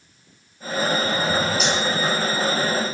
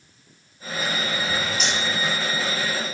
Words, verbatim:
(no speech)